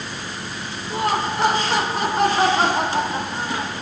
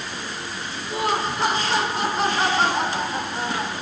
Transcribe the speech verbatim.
(no speech)